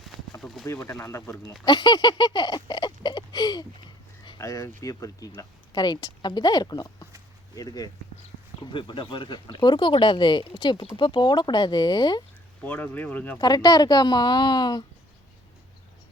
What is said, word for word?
அப்போ குப்பையை போட்டால் நான் தான் பொறுக்கணும். அது இப்பயே பொறுக்கிக்கலாம். கரெக்ட், அப்படி தான் இருக்கணும். எதுக்கு குப்பையை போட்டால் பொறுக்க பொறுக்கக்கூடாது, சரி குப்பை போடக்கூடாது, போடக்குள்ளே ஒழுங்காக கரெக்டாக இருக்காமா?